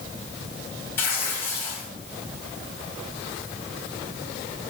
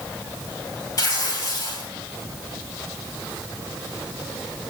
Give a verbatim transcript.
(no speech)